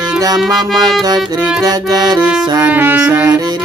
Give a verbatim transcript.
Ga ma ma ga gri ga ga re sa ni sa re.